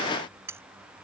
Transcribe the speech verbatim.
(no speech)